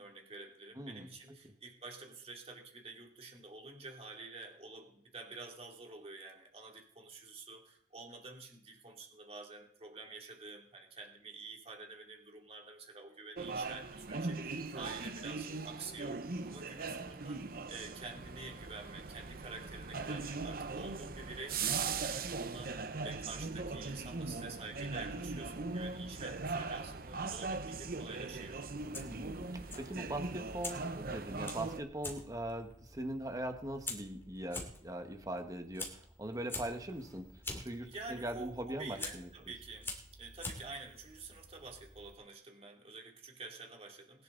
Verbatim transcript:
örnek verebilirim. Hımm, Benim için peki. ilk başta bu süreç tabii ki bir de yurt dışında olunca hâliyle ola bir de biraz daha zor oluyor yani. Ana dil konuşucusu olmadığım için dil konusunda bazen problem yaşadığım, hani, kendimi iyi ifade edemediğim durumlarda mesela o güveni inşa etme süreci hâliyle biraz aksıyor. Ama günün sonunda, eee, kendine güvenmek, kendi karakterine güvenmek, artık olgun bir bireysin. Ondan ve karşıdaki insan da size saygıyla yaklaşıyorsa bu güveni inşa etme süreci aslında olabildiğince kolaylaşıyor. Peki bu basketbol dedin ya, basketbol, eee, senin hayatında nasıl bir yer, ya, ifade ediyor? Onu böyle paylaşır mısın? Şu yurt dışına Yani geldiğin ho hobiye mi hobiyle başladın ilk tabii ki. Eee, tabii ki aynen. üçüncü sınıfta basketbola tanıştım ben. Özellikle küçük yaşlarda başladım.